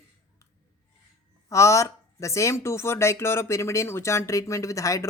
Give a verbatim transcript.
Or the same two four dichloropyrimidine which on treatment with hydro